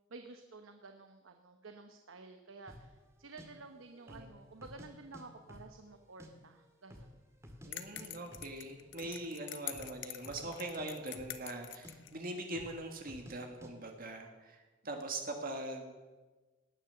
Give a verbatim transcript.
may gusto ng gano'ng ano, gano'ng style kaya sila na lang din yung ano, kumbaga nandun lang ako para sumuporta, gano'n. Hmm, okey. May ano nga naman 'yun, mas okey nga yung gano'n na binibigay mo ng freedom kumbaga. Tapos kapag